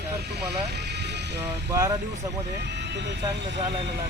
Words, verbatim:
तर तुम्हाला बारा दिवसामध्ये तुम्ही चांगलं चालायला लागेल.